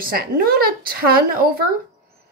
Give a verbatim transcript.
Not a ton over,